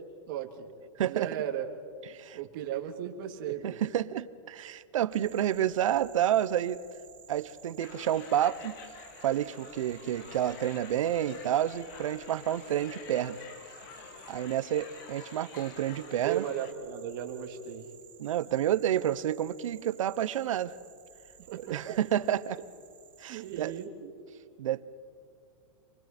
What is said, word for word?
Toque. Já era. Vou pilhar vocês pra sempre. Então, eu pedi pra revezar e tal, aí, aí tipo, tentei puxar um papo, falei tipo, que, que, que ela treina bem e tal, e pra gente marcar um treino de perna. Aí nessa a gente marcou um treino de perna. Eu, eu já não gostei. Não, eu também odeio, pra você ver como que, que eu tava apaixonado. de, de,